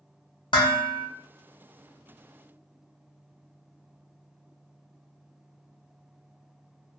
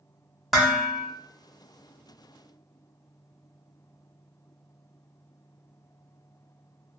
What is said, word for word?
(no speech)